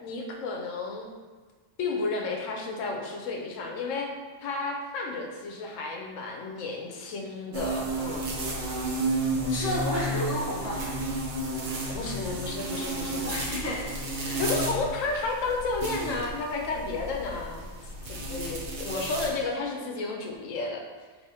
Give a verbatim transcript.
你可能并不认为他是在五十岁以上，因为他看着其实还蛮年轻的。说的不会是卢龙吧？不是，不是，不是，不是。卢龙他还当教练呢，他还干别的呢。我说的这个，他是自己有主业的。